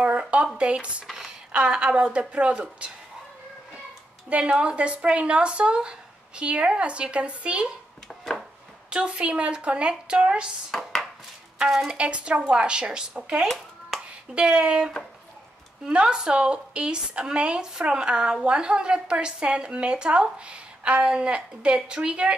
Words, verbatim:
or updates uh, about the product. The, no the spray nozzle here, as you can see, two female connectors and extra washers, okay? The nozzle is made from a one hundred percent metal, and the trigger